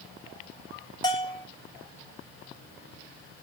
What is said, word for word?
(no speech)